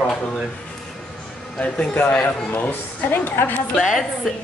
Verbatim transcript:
properly. I think I have the most. I think Ev has. Let's